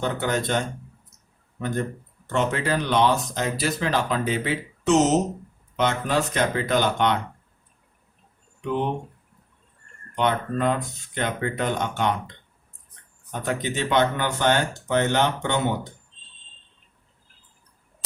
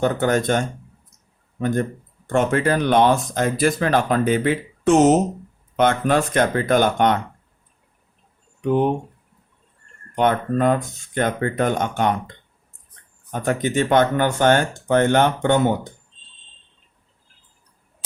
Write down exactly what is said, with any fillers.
कर करायचा आहे, म्हणजे profit and loss adjustment account debit to partners capital account to partners capital account. आता किती पार्टनर्स आहेत? पहिला प्रमोद,